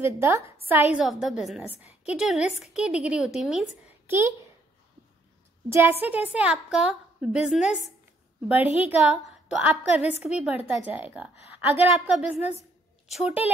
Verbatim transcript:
with the size of the business. कि जो risk की डिग्री होती है मीन्स कि जैसे जैसे आपका बिजनेस बढ़ेगा तो आपका रिस्क भी बढ़ता जाएगा. अगर आपका बिजनेस छोटे